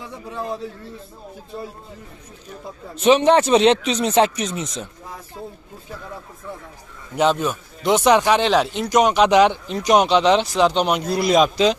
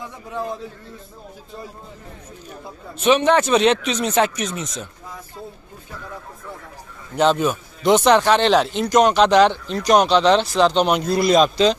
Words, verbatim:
Bir havoda yuz, ikkinchi oy ikki yuz, uch yuz topgan. So'mdachi bir yetti yuz ming, sakkiz yuz ming so'm. So'm kursga qarab tursangiz. Gap yo'q. Do'stlar, qaranglar, imkon qadar, imkon qadar sizlar tomon yurilyapti.